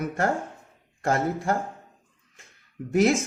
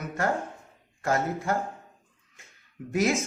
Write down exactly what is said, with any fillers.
था, काली था। बीस